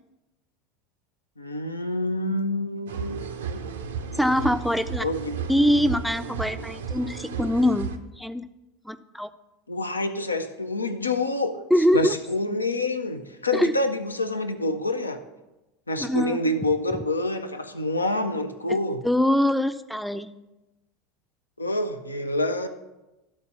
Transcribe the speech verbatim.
Hmm. Sama favorit lagi, makanan favorit paling itu nasi kuning, enak banget tau. Wah, itu saya setuju. Nasi kuning. Kan kita di besar sama di Bogor ya. Nasi kuning Mhm. di Bogor, be, enak-enak semua menurutku. Betul sekali. Oh, gila.